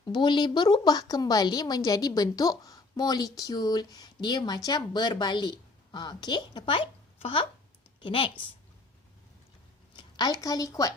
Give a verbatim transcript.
boleh berubah kembali menjadi bentuk molekul. Dia macam berbalik. Ha, okey, dapat? Faham? Okay, next. Alkali kuat.